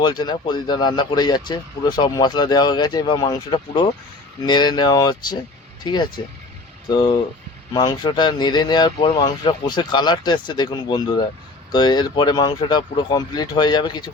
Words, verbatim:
বলছে না, প্রদীপদা রান্না করে যাচ্ছে, পুরো সব মশলা দেওয়া হয়ে গেছে, এবার মাংসটা পুরো নেড়ে নেওয়া হচ্ছে, ঠিক আছে। তো মাংসটা নেড়ে নেওয়ার পর মাংসটা কষে কালারটা এসছে দেখুন বন্ধুরা। তো এরপরে মাংসটা পুরো কমপ্লিট হয়ে যাবে কিছু